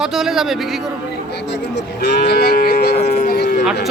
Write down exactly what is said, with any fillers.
কত হলে যাবে বিক্রি করুন?